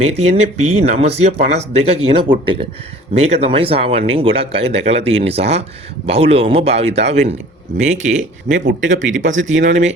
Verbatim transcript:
මේ තියෙන්නේ P නවසිය පනස් දෙක කියන පොට් එක. මේක තමයි සාමාන්‍යයෙන් ගොඩක් අය දැකලා තියෙන නිසා බහුලවම භාවිතා වෙන්නේ. මේකේ මේ පුට් එක පිටිපස්සේ තියෙනවනේ මේ